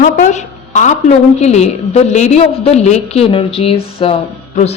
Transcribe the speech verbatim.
यहाँ पर आप लोगों के लिए the lady of the lake की एनर्जीज